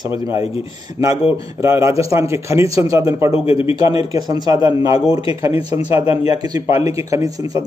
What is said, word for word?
समझ में आएगी। नागौर रा, राजस्थान के खनिज संसाधन पढ़ोगे तो बीकानेर के संसाधन, नागौर के खनिज संसाधन या किसी पाली के खनिज संसाधन